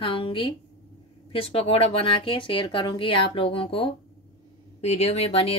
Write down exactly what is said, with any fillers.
खाऊंगी, फिश पकौड़ा बना के शेयर करूंगी आप लोगों को। वीडियो में बने